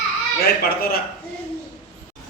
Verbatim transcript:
పడతారా